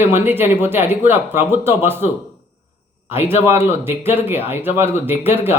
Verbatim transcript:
మంది చనిపోతే అది కూడా ప్రభుత్వ బస్సు హైదరాబాద్లో దగ్గరికి హైదరాబాద్కు దగ్గరగా